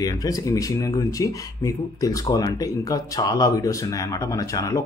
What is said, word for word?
Friends ఈ machine గురించి మీకు తెలుసుకోవాలంటే ఇంకా చాలా వీడియోస్ ఉన్నాయన్నమాట మన ఛానల్లో.